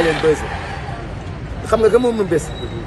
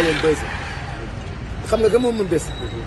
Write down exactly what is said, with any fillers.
leen bës xam nga que moom moom bés